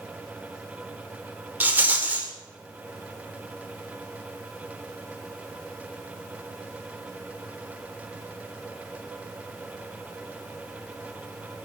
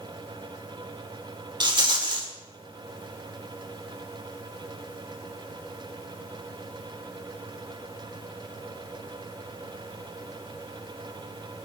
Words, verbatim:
(no speech)